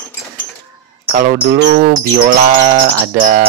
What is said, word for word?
Kalau dulu biola ada